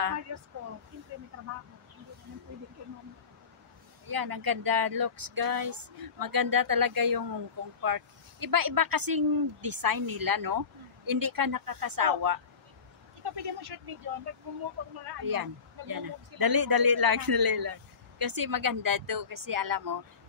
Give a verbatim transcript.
Five years ko, siyempre may trabaho. Hindi naman pwede kayo mo. Ayan, ang ganda looks guys. Maganda talaga yung Hong Kong Park. Iba-iba kasing design nila, no? Hmm. Hindi ka nakakasawa. Oh. Ikaw pwede mo short video. Nag-move ang mga ano. Ayan. Dali, dali lang, dali lang. Kasi maganda to. Kasi alam mo,